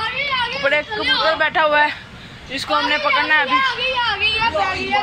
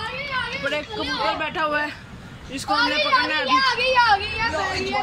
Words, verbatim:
ऊपर एक कबूतर बैठा हुआ है जिसको हमने पकड़ना है अभी।